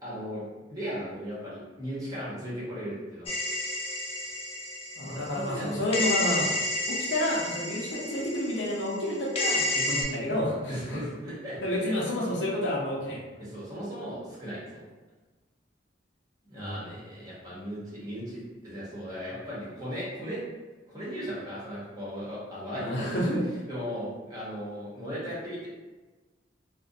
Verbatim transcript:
あの、レアなのよ、やっぱり。身内からも連れてこれるっていうのは。あ、だからまあ、そそういうのが、まあ、起きたら、その身内から連れてくるみたいなのが起きるんだったら、結婚するんだけど、別にまあそもそもそういうことはあんま起きない。そう、そもそも少ないんですよ。ああね、やっぱ身内、身内ってね、そうだね、やっぱりね、コネ、コネ、コネ入社とか、そうなんかこう、あの、笑い話でも、あの、モデルやってみて、